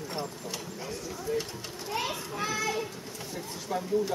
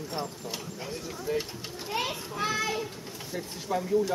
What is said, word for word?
Setz dich beim Julia.